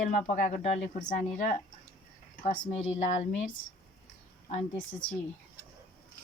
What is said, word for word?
तेलमा पकाएको डल्ले खुर्सानी र कश्मीरी लाल मिर्च अनि त्यसपछि